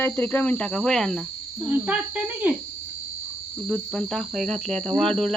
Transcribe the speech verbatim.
काहीतरी कमी टाका होय अण्णा. टाकते मी घे. दूध पण तापाय घातले आता वाढू